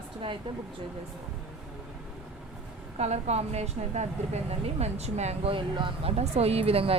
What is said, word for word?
ఫస్ట్గా అయితే బుక్ చేసేస్తాం. కలర్ కాంబినేషన్ అయితే అదిరిపోయిందండి, మంచి మ్యాంగో ఎల్లో అనమాట. సో ఈ విధంగా